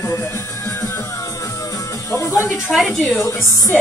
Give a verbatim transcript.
What we're going to try to do is sit